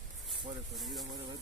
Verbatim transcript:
Muere perdido, muere, muere.